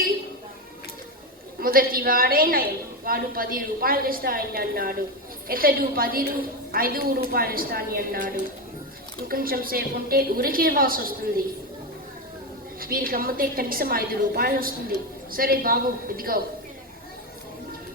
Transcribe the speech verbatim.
మొదటి వాడే నయం, వాడు పది రూపాయలు ఇస్తానని అన్నాడు. ఇతడు పది ఐదు రూపాయలు ఇస్తానని అన్నాడు. ఇంకొంచెం సేపు ఉంటే ఊరికి ఇవ్వాల్సి వస్తుంది. వీరికి అమ్మితే కనీసం ఐదు రూపాయలు వస్తుంది. సరే బాబు, ఇదిగో.